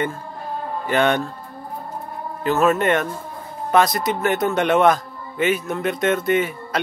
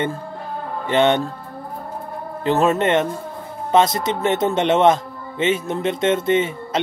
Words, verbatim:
Yan. Yung horn na yan, positive na itong dalawa. Okay? Number thirty.